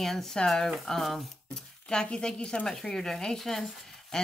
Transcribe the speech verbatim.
And so, um, Jackie, thank you so much for your donation.